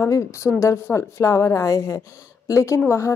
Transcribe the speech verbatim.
भी सुंदर फ्लावर आए हैं, लेकिन वहाँ